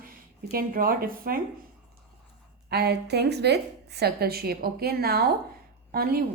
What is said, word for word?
You can draw different uh, things with circle shape. Okay, now only